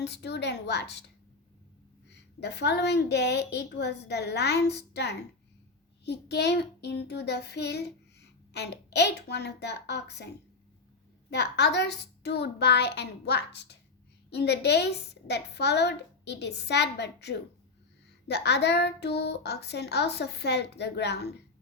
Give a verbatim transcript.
stood and watched. The following day it was the lion's turn. He came into the field and ate one of the oxen. The others stood by and watched. In the days that followed, it is sad but true, the other two oxen also fell to the ground.